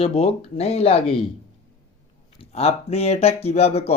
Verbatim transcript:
भूख नहीं लगी। আপনি এটা কিভাবে